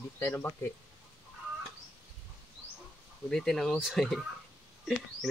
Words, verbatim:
Di tayo ng baki. Ulitin ang usay.